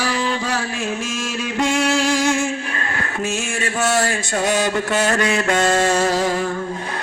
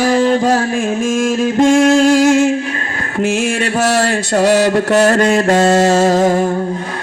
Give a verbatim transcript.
ভানে নির্ভীক নির্ভয় সব করে দাও।